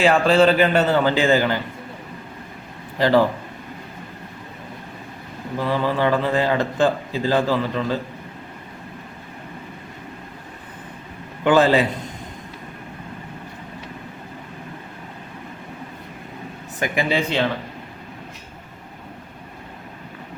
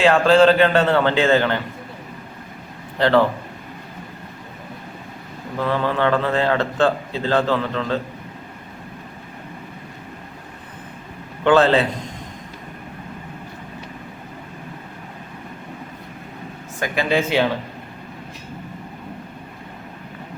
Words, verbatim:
യാത്ര ചെയ്തവരൊക്കെ ഉണ്ടെന്ന് കമൻറ്റ് ചെയ്തേക്കണേ കേട്ടോ. ഇപ്പോൾ നമ്മൾ നടന്നത് അടുത്ത ഇതിനകത്ത് വന്നിട്ടുണ്ട്. കൊള്ളാമല്ലേ? സെക്കൻഡ് എ സി ആണ്.